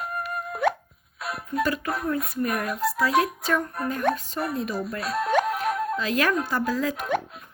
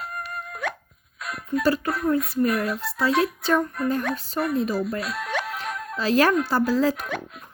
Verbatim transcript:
Температуру змірив. Стається у нього все недобре. Даємо таблетку.